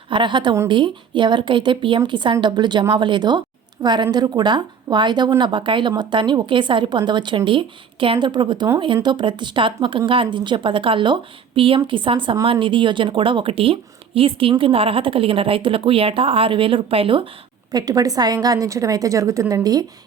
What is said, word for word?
అర్హత ఉండి ఎవరికైతే పీఎం కిసాన్ డబ్బులు జమ అవ్వలేదో వారందరూ కూడా వాయిదా ఉన్న బకాయిల మొత్తాన్ని ఒకేసారి పొందవచ్చండి. కేంద్ర ప్రభుత్వం ఎంతో ప్రతిష్టాత్మకంగా అందించే పథకాల్లో పీఎం కిసాన్ సమ్మాన్ నిధి యోజన కూడా ఒకటి. ఈ స్కీమ్ కింద అర్హత కలిగిన రైతులకు ఏటా ఆరు వేల రూపాయలు పెట్టుబడి సాయంగా అందించడం అయితే జరుగుతుందండి.